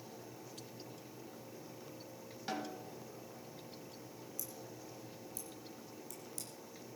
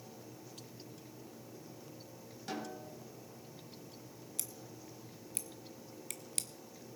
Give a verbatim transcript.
(no speech)